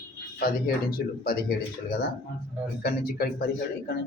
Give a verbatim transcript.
పదిహేడు ఇంచులు పదిహేడు ఇంచులు కదా, ఇక్కడ నుంచి ఇక్కడికి పదిహేడు, ఇక్కడ